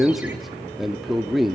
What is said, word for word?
Vincent and the Pilgrim.